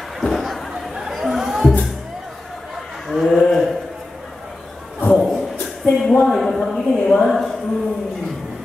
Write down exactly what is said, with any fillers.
เออโหเส้นไหว้มาทำนี้ได้ไงวะอืม